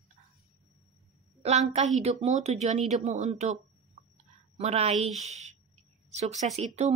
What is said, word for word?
langkah hidupmu, tujuan hidupmu untuk meraih sukses itu